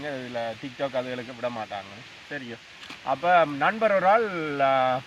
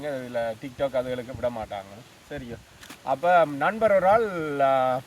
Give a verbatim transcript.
இதில் டிக்டாக் அதுகளுக்கு விட மாட்டாங்க. சரியோ, அப்போ நண்பர் ஒரு ஆள்